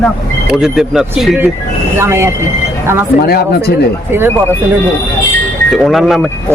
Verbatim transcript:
অজিত দেবনাথ শিল্পী জামাই আছে, মানে আপনার ছেলে ছেলে বড় ছেলে বউ, ওনার নাম